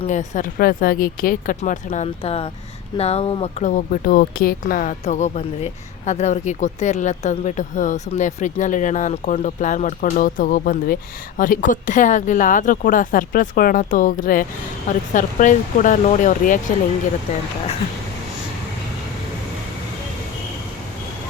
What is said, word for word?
Surprise ಆಗಿ cake cut ಮಾಡ್ಸೋಣ ಅಂತ ನಾವು ಮಕ್ಕಳು ಹೋಗ್ಬಿಟ್ಟು ಕೇಕ್ನ ತೊಗೊಬಂದ್ವಿ. ಆದರೆ ಅವ್ರಿಗೆ ಗೊತ್ತೇ ಇರಲಿಲ್ಲ. ತಂದುಬಿಟ್ಟು ಸುಮ್ಮನೆ ಫ್ರಿಜ್ನಲ್ಲಿ ಇಡೋಣ ಅಂದ್ಕೊಂಡು ಪ್ಲ್ಯಾನ್ ಮಾಡ್ಕೊಂಡು ಹೋಗಿ ತೊಗೊಬಂದ್ವಿ. ಅವ್ರಿಗೆ ಗೊತ್ತೇ ಆಗಲಿಲ್ಲ. ಆದರೂ ಕೂಡ ಸರ್ಪ್ರೈಸ್ ಕೊಡೋಣ ಅಂತ ಹೋಗ್ರೆ ಅವ್ರಿಗೆ ಸರ್ಪ್ರೈಸ್ ಕೂಡ ನೋಡಿ ಅವ್ರ ರಿಯಾಕ್ಷನ್ ಹೆಂಗಿರುತ್ತೆ ಅಂತ.